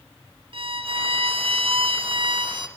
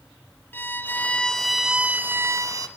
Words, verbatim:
(no speech)